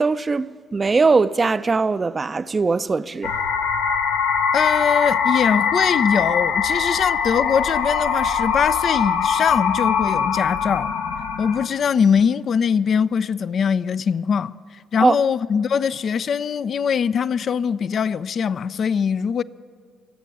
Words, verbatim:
都是没有驾照的吧？据我所知。呃，也会有。其实像德国这边的话，十八岁以上就会有驾照。我不知道你们英国那一边会是怎么样一个情况。然后很多的学生，因为他们收入比较有限嘛，所以如果